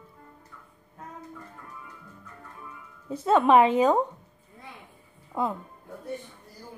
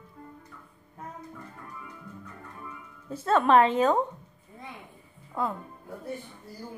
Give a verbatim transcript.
Is that Mario? Oh.